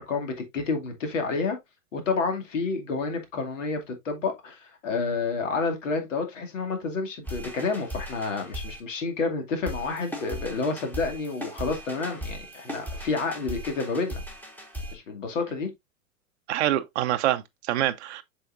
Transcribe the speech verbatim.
أرقام بتتكتب وبنتفق عليها، وطبعًا في جوانب قانونية بتطبّق آآ على الclient دوّة بحيث إن هو ما يلتزمش ب بكلامه، فإحنا مش مش ماشيين كده بنتفق مع واحد ب اللي هو صدّقني وخلاص تمام، يعني إحنا في عقد بيتكتب ما بيننا، مش بالبساطة دي. حلو، أنا فاهمك، تمام.